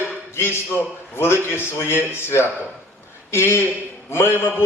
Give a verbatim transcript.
дійсно велике своє свято. І ми, мабуть,